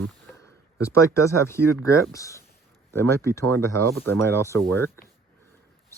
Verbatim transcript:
This bike does have heated grips. They might be torn to hell, but they might also work.